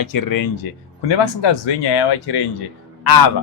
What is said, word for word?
chirenje kune vasingazivi nyaya yavachirenje ava